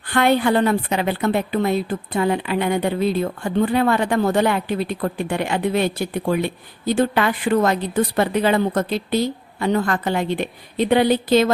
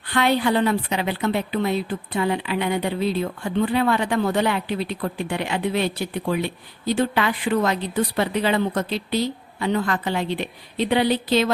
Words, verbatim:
Hi hello ನಮಸ್ಕಾರ, welcome back to my YouTube channel and another video. ಹದಿಮೂರನೇ ವಾರದ ಮೊದಲ ಆಕ್ಟಿವಿಟಿ ಕೊಟ್ಟಿದ್ದಾರೆ, ಅದುವೇ ಎಚ್ಚೆತ್ತುಕೊಳ್ಳಿ. ಇದು ಟಾಸ್ಕ್ ಶುರುವಾಗಿದ್ದು ಸ್ಪರ್ಧಿಗಳ ಮುಖಕ್ಕೆ ಟಿ ಅನ್ನು ಹಾಕಲಾಗಿದೆ. ಇದರಲ್ಲಿ ಕೇವಲ